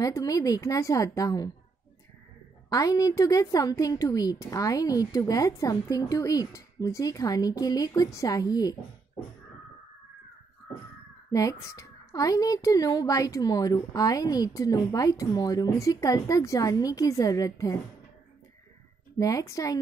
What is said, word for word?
मैं तुम्हें देखना चाहता हूँ. I need to get something to eat. I need to get something to eat. मुझे खाने के लिए कुछ चाहिए. Next, I need to know by tomorrow. I need to know by tomorrow. मुझे कल तक जानने की ज़रूरत है. Next, I